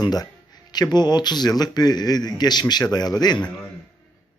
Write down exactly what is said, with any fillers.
Ki bu otuz yıllık bir geçmişe dayalı değil mi? Aynen, aynen.